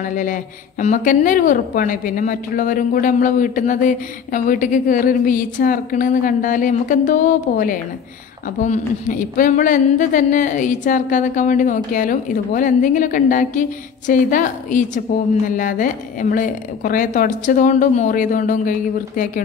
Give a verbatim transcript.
ആണല്ലേ നമുക്ക് തന്നെ ഒരു വെറുപ്പാണ്. പിന്നെ മറ്റുള്ളവരും കൂടെ നമ്മളെ വീട്ടിൽ നിന്നത് വീട്ടിലേക്ക് കയറി വരുമ്പോൾ ഈ ചാർക്കണമെന്ന് കണ്ടാൽ നമുക്കെന്തോ പോലെയാണ്. അപ്പം ഇപ്പം നമ്മൾ എന്ത് തന്നെ ഈച്ച ആർക്കാതെക്കാൻ വേണ്ടി നോക്കിയാലും ഇതുപോലെ എന്തെങ്കിലുമൊക്കെ ഉണ്ടാക്കി ചെയ്താൽ ഈച്ച പോകും എന്നല്ലാതെ നമ്മൾ കുറേ തുടച്ചതുകൊണ്ടും മോറിയതുകൊണ്ടും കഴുകി വൃത്തിയാക്കി